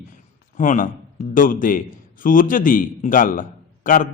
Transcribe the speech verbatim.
ਹੁਣ ਡੁੱਬਦੇ ਸੂਰਜ ਦੀ ਗੱਲ ਕਰ